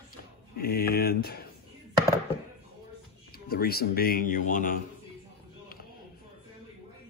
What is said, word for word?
And the reason being, you want to